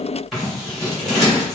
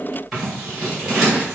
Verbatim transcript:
(no speech)